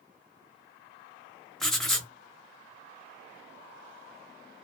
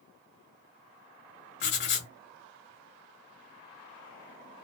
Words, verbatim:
(no speech)